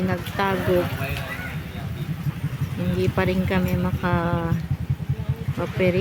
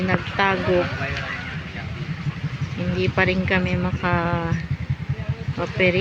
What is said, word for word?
nagtago. Hindi pa rin kami maka-operate.